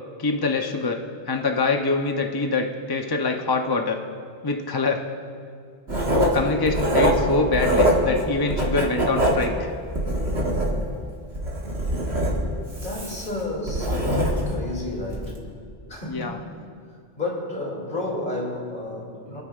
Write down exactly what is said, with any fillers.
keep the less sugar, and the guy gave me the tea that tasted like hot water with color. Communication failed so badly that even sugar went on strike. That's uh, slightly crazy, right? Yeah. But uh, bro, I uh, you know